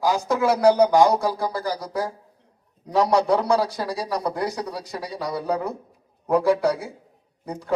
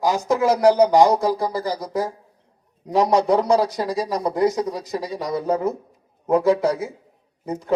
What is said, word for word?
ಅಸ್ತ್ರಗಳನ್ನೆಲ್ಲ ನಾವು ಕಲ್ಕೊಬೇಕಾಗುತ್ತೆ. ನಮ್ಮ ಧರ್ಮ ರಕ್ಷಣೆಗೆ, ನಮ್ಮ ದೇಶದ ರಕ್ಷಣೆಗೆ ನಾವೆಲ್ಲರೂ ಒಗ್ಗಟ್ಟಾಗಿ ನಿಂತ್ಕೊಂಡು